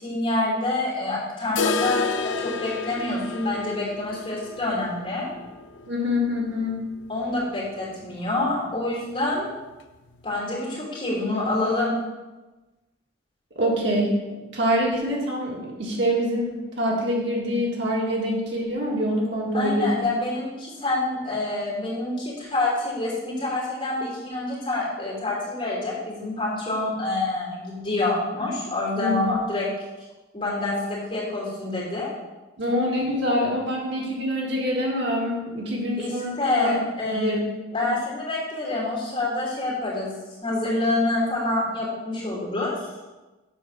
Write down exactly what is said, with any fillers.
gittiğin yerde e, aktarmada çok beklemiyorsun. Bence bekleme süresi de önemli. Hı hı hı hı. Onu da bekletmiyor. O yüzden bence bu çok iyi. Bunu alalım. Okey. Tarihine tam işlerimizin tatile girdiği tarihe denk geliyor mu? Bir onu kontrol edeyim. Aynen. Ya benimki sen e, benimki tatil, resmi tatilden bir iki gün önce tar- e, tatil verecek. Bizim patron e, gidiyormuş. O yüzden Hı. o direkt benden size kıyak olsun dedi. Oo, ne güzel ama ben bir iki gün önce gelemem. İki gün sonra İşte e, ben seni beklerim. O sırada şey yaparız. Hazırlığını falan yapmış oluruz.